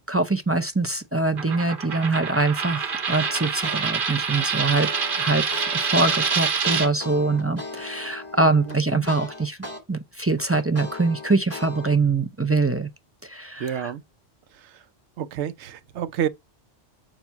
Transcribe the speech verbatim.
kaufe ich meistens, äh, Dinge, die dann halt einfach, äh, zuzubereiten sind, so halb halb vorgekocht oder so, ne? Ähm, weil ich einfach auch nicht v viel Zeit in der Kü Küche verbringen will. Ja, okay, okay.